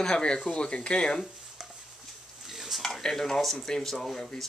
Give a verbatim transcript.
Having a cool looking can. Yeah, and an awesome theme song that he's